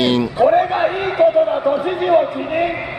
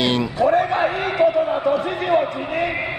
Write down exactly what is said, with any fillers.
これがいいことだ、都知事を辞任。